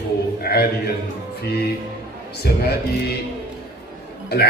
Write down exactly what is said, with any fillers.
عاليا في سماء العالم.